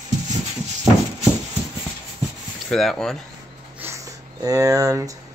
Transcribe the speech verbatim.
for that one. And